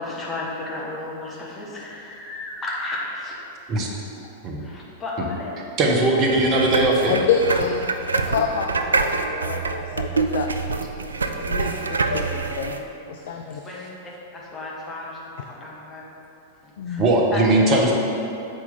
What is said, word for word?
Let's try and figure out where all my stuff is. But James will give you another day off, yeah? What? You mean Thames?